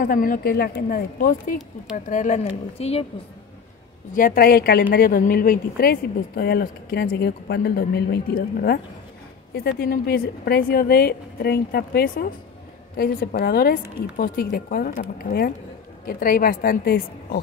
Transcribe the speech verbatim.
También lo que es la agenda de Post-it, pues para traerla en el bolsillo, pues, pues ya trae el calendario dos mil veintitrés y pues todavía los que quieran seguir ocupando el dos mil veintidós, ¿verdad? Esta tiene un precio de treinta pesos, trae sus separadores y Post-it de cuadro para que vean que trae bastantes hojas.